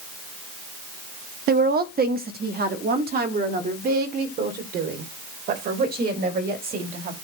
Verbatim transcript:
They were all things that he had at one time or another vaguely thought of doing, but for which he had never yet seemed to have